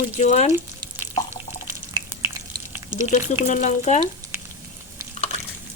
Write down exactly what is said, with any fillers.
জোয়ান, দুটো শুকনো লঙ্কা,